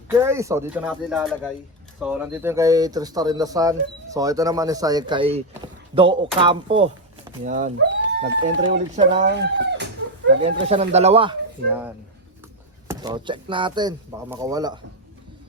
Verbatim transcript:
Okay, so dito natin ilalagay. So nandito yung kay Tristar Indasan. So ito naman isa kay Do Ocampo. Yan. Nag-entry ulit siya ng Nag-entry siya ng dalawa. Yan. So check natin, baka makawala.